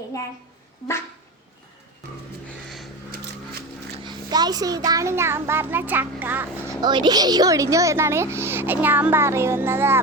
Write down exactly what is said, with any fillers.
Guys, ഇതാണ് ഞാൻ പറഞ്ഞ ചക്ക. ഒരു കൈ ഒടിഞ്ഞു പോയതാണ് ഞാൻ പറയുന്നത്.